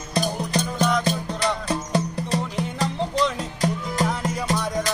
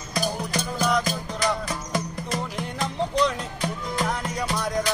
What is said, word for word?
చెడులా గుంటురా